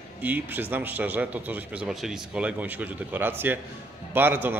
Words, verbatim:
I przyznam szczerze, to co żeśmy zobaczyli z kolegą, jeśli chodzi o dekoracje, bardzo nas